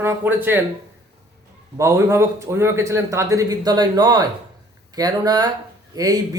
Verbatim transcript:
করেছেন বা অভিভাবক অভিভাবক ছিলেন তাদেরই বিদ্যালয় নয়, কেননা এই